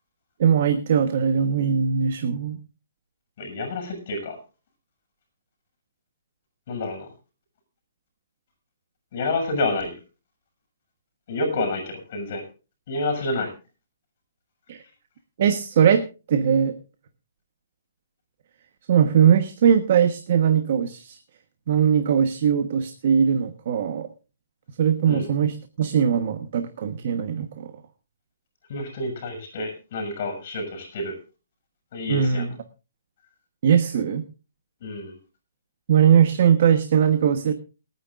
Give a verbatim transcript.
でも相手は誰でもいいんでしょう。嫌がらせっていうか、なんだろうな。嫌がらせではない。よくはないけど、全然。嫌がらせじゃない。え、それって、その踏む人に対して何かをし、何かをしようとしているのか、それともその人自身は全く関係ないのか。踏む人に対して何かをしようとしている。イエスやな。イエスうん。隣の人に対して何かをせ